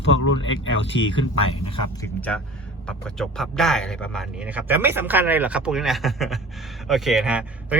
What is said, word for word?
พวกรุ่น เอ็กซ์ แอล ที ขึ้นไปนะครับถึงจะปรับกระจกพับได้อะไรประมาณนี้นะครับแต่ไม่สำคัญอะไรหรอกครับพวกนี้นะโอเคนะฮะ